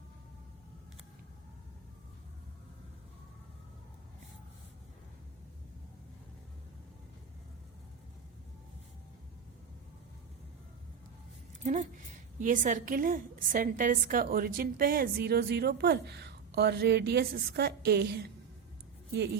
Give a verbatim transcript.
है ना। ये सर्किल है, सेंटर इसका ओरिजिन पे है जीरो जीरो पर और रेडियस इसका ए है। ये